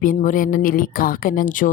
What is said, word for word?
Pinipin mo rin na nilikha ka ng Diyos